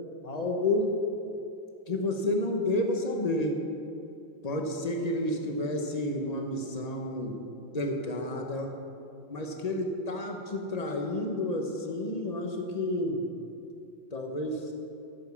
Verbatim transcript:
algo que você não deva saber. Pode ser que ele estivesse numa missão delicada, mas que ele está te traindo assim, eu acho que talvez